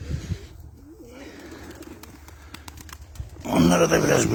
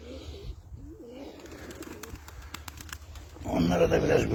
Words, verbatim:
Onlara da biraz